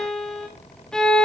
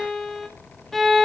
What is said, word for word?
(no speech)